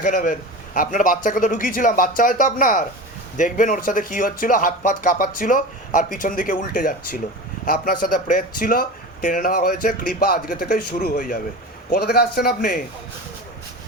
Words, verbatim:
নেবেন। আপনার বাচ্চাকে তো ঢুকিয়েছিলাম, বাচ্চা হয়তো আপনার, দেখবেন ওর সাথে কী হচ্ছিলো, হাত ফাত কাঁপাচ্ছিল আর পিছন দিকে উল্টে যাচ্ছিল। আপনার সাথে প্রেত ছিল, টেনে নেওয়া হয়েছে, কৃপা আজকে থেকেই শুরু হয়ে যাবে। কোথা থেকে আসছেন আপনি?